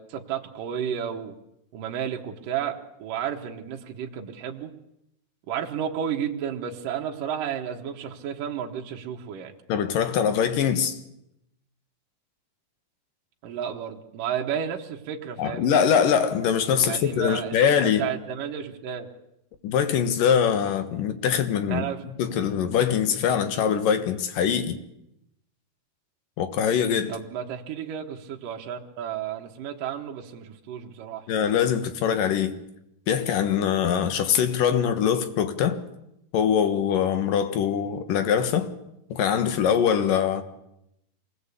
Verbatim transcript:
القصة بتاعته قوية و- وممالك وبتاع، وعارف ان ناس كتير كانت بتحبه، وعارف ان هو قوي جدا، بس انا بصراحة يعني اسباب شخصية فاهم ما رضيتش اشوفه يعني. طب اتفرجت على فايكنجز؟ لا برضه ما باقي نفس الفكرة لا فاهمني. لا لا، ده مش نفس يعني الفكرة، ده مش ما الشخصية خيالي. بتاعت زمان دي ما شفتهاش. فايكنجز ده متاخد من انا قصة الفايكنجز فعلا، شعب الفايكنجز حقيقي، واقعية جدا. طب ما تحكي لي كده قصته، عشان انا أنا سمعت عنه بس ما شفتوش بصراحة. ده لازم تتفرج عليه. بيحكي عن آه، شخصية راجنر لوثبروك ده، هو ومراته لاجارثا. وكان عنده في الأول